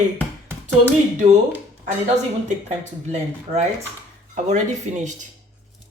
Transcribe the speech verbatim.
to me though, and it doesn't even take time to blend, right? I've already finished.